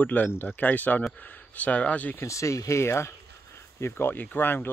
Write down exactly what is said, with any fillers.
woodland. Okay, so so as you can see here, you've got your ground